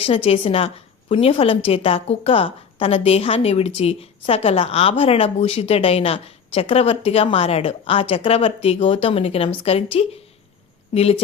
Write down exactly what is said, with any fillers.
రక్షణ చేసిన పుణ్యఫలం చేత కుక్క తన దేహాన్ని విడిచి సకల ఆభరణ భూషితుడైన చక్రవర్తిగా మారాడు. ఆ చక్రవర్తి గౌతమునికి నమస్కరించి నిలిచాడు.